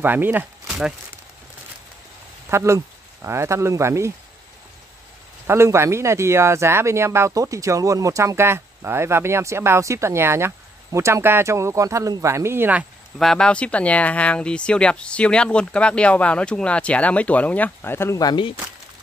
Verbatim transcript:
Vải Mỹ này, đây. Thắt lưng. Đấy, thắt lưng vải Mỹ. Thắt lưng vải Mỹ này thì uh, giá bên em bao tốt thị trường luôn, một trăm k. Đấy, và bên em sẽ bao ship tận nhà nhá. một trăm k cho một con thắt lưng vải Mỹ như này. Và bao ship tận nhà, hàng thì siêu đẹp, siêu nét luôn. Các bác đeo vào nói chung là trẻ ra mấy tuổi đâu nhá. Đấy, thắt lưng vải Mỹ.